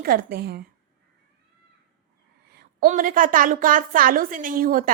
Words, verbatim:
करते हैं। उम्र का ताल्लुकात सालों से नहीं होता,